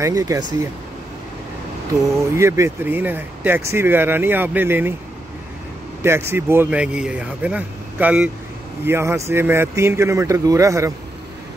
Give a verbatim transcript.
आएंगे कैसी है। तो ये बेहतरीन है। टैक्सी वगैरह नहीं आपने लेनी, टैक्सी बहुत महंगी है यहाँ पे ना। कल यहाँ से मैं तीन किलोमीटर दूर है हरम,